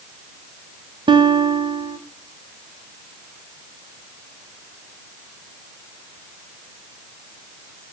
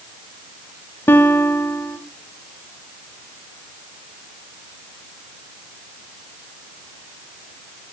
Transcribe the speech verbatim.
(no speech)